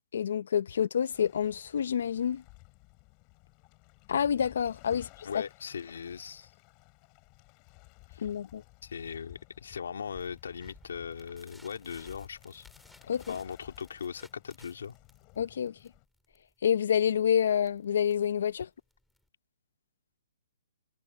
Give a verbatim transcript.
Et donc heu, Kyoto, c'est en dessous, j'imagine? Ah oui, d'accord. Ah oui, c'est plus ça. Ouais, c'est c Mmh, d'accord. c'est c'est vraiment, heu, tu as limite, heu, ouais deux heures, je pense. OK. Enfin, entre Tokyo et Osaka, tu as deux heures. OK, OK. Et vous allez louer, heu, vous allez louer une voiture?